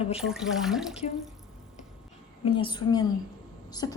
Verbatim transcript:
Вышел к баламонке. Мне сумен